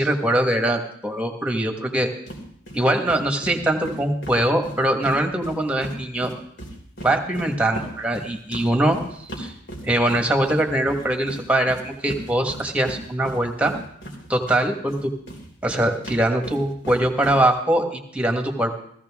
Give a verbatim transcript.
Y recuerdo que era todo prohibido porque igual no, no sé si es tanto como un juego, pero normalmente uno cuando es niño va experimentando, ¿verdad? Y, y uno, eh, bueno, esa vuelta de carnero, para que lo sepa, era como que vos hacías una vuelta total con tu, o sea, tirando tu cuello para abajo y tirando tu cuerpo